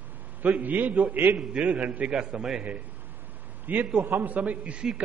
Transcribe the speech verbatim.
तो ये जो एक डेढ़ घंटे का समय है, ये तो हम समय इसी